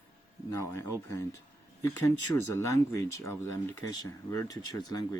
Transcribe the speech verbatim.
Now I opened. You can choose the language of the application, where to choose language.